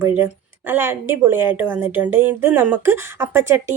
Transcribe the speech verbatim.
നല്ല അടിപൊളിയായിട്ട് വന്നിട്ടുണ്ട്. ഇത് നമുക്ക് അപ്പച്ചട്ടി